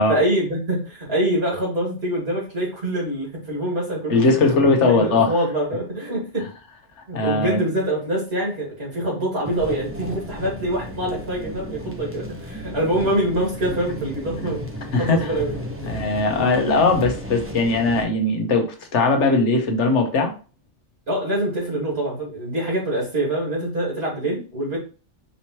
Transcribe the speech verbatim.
اه. فاي اي بقى خضه مثلا تيجي قدامك تلاقي كل ال... في الهون مثلا كله الديسكورد كله بيصوت اه. اصوات بقى فاهم؟ وبجد آه، بالذات او ناس يعني كان كان في خضات عبيطه قوي، يعني تيجي تفتح باب تلاقي واحد طالع لك فجاه فاهم بيخضك كده. انا بقوم رامي الماوس كده فاهم في الجدار خلاص بقى. اه لا، آه، بس بس يعني انا يعني انت كنت بتلعبها بقى بالليل في الضلمه وبتاع. اه لازم تقفل النور طبعا فاهم؟ دي حاجات من الاساسيه فاهم ان انت تلعب بالليل والبيت